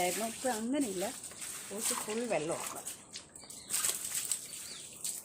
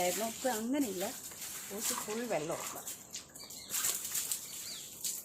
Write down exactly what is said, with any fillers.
ഇപ്പം അങ്ങനെയില്ല, hose full വെള്ളമുള്ള.